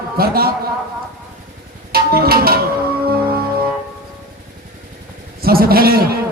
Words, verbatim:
सबसे पहले